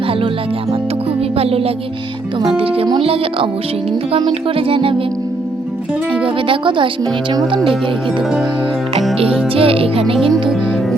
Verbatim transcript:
ভালো লাগে, আমার তো খুবই ভালো লাগে। তোমাদের কেমন লাগে অবশ্যই কিন্তু কমেন্ট করে জানাবে। এইভাবে দেখো দশ মিনিটের মতন ঢেকে রেখে দেবো। আর এই যে এখানে কিন্তু